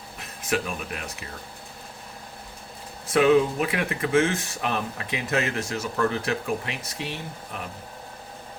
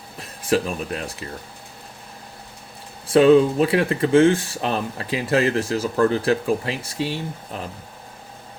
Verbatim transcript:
sitting on the desk here. So looking at the caboose, um, I can tell you this is a prototypical paint scheme. Um,